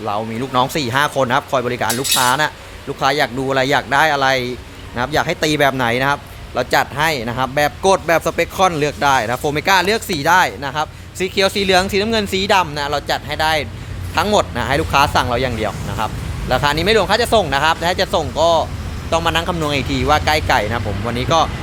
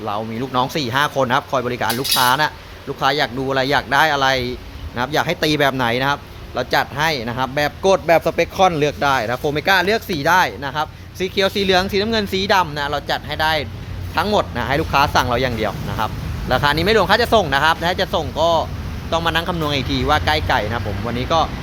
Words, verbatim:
เรามีลูกน้อง สี่ห้า คนนะครับคอยบริการลูกค้านะลูกค้าอยากดูอะไรอยากได้อะไรนะครับอยากให้ตีแบบไหนนะครับเราจัดให้นะครับแบบกดแบบสเปคคอนเลือกได้นะโฟเมก้าเลือกสีได้นะครับสีเขียวสีเหลืองสีน้ำเงินสีดำนะเราจัดให้ได้ทั้งหมดนะให้ลูกค้าสั่งเราอย่างเดียวนะครับราคานี้ไม่รวมค่าจะส่งนะครับถ้าจะส่งก็ต้องมานั่งคำนวณอีกทีว่าใกล้ไก่นะครับผมวันนี้ก็